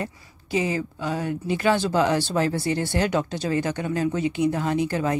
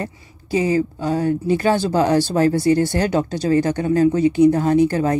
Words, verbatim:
कि निगरान सूबाई वज़ीर सेहत डॉक्टर जावेद अकरम ने उनको यकीन दहानी करवाई